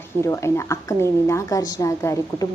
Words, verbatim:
hero అయిన అక్కినేని నాగార్జున గారి కుటుంబ